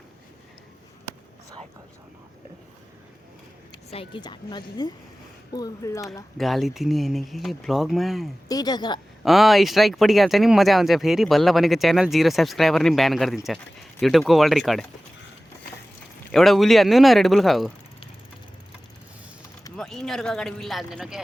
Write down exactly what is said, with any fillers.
cycle cycle झाट्न दिनु ओ ल ल गाली दिने हैन कि ब्लगमा त्यही त अँ स्ट्राइक पडिहाल्छ नि मजा आउँछ फेरि बल्ल भनेको च्यानल जिरो सब्सक्राइबर नि ब्यान गरिदिन्छ युट्युबको वर्ल्ड रेकर्ड एउटा उली हान्दिउ न रेड बुल खाऊ म इनरको अगाडि बिल हान्दैन के